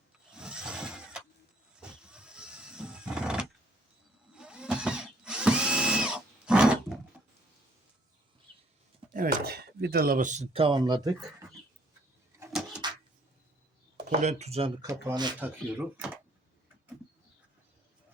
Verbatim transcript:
Evet, vidalamızını tamamladık. Polen tuzağının kapağına takıyorum.